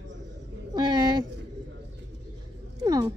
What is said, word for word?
Eh, no.